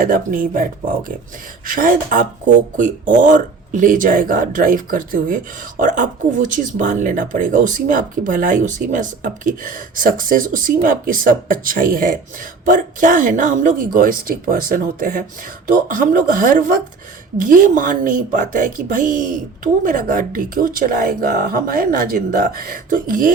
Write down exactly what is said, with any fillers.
शायद आप नहीं बैठ पाओगे, शायद आपको कोई और ले जाएगा ड्राइव करते हुए और आपको वो चीज़ मान लेना पड़ेगा। उसी में आपकी भलाई, उसी में आपकी सक्सेस, उसी में आपकी सब अच्छाई है। पर क्या है ना, हम लोग इगोइस्टिक पर्सन होते हैं, तो हम लोग हर वक्त ये मान नहीं पाता है कि भाई तू मेरा गाड़ी क्यों चलाएगा, हम है ना जिंदा। तो ये